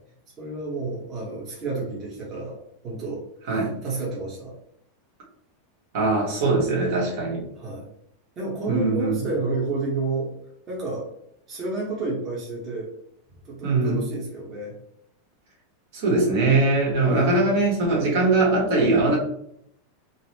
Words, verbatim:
それはもうあの好きな時にできたから、本はい。当助かってました。はああ、そうですよね、確かに。い。でもこうの音ん。声のレコーディングも、なんか知らないこといっぱい知れて、とてうん。も楽しいですけどね。そうですね。でもなかなかはね、その時間があったり合わな